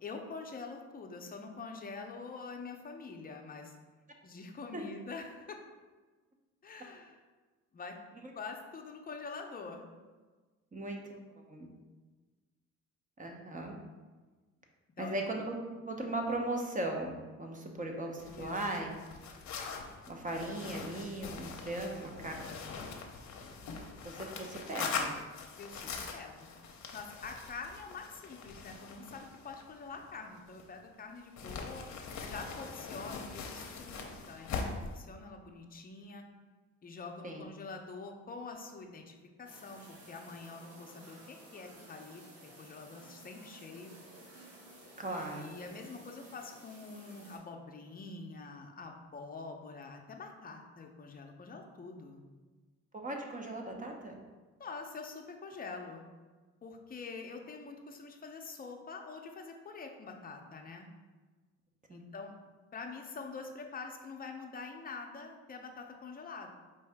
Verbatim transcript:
Eu congelo tudo, eu só não congelo a minha família, mas de comida vai Muito quase tudo no congelador. Muito bom. Aham. Mas aí Então quando encontra uma promoção, vamos supor vamos supor, ai, uma farinha ali, um frango, uma carne. Você você pega? Eu sempre pego. Nossa, a carne é o mais simples, né, todo mundo sabe que pode congelar a carne, então eu pego a carne de porco, já porciono, eu porciono ela bonitinha e jogo no Sim. congelador com a sua identificação, porque amanhã eu não vou saber o que que é que tá ali, porque o congelador é sempre cheio. E a Claro. mesma coisa eu faço com abobrinha, abóbora, até batata eu congelo, eu congelo tudo. Pode congelar batata? Nossa, eu super congelo, porque eu tenho muito costume de fazer sopa ou de fazer purê com batata, né. Então, Tá. pra mim são dois preparos que não vai mudar em nada ter a batata congelada.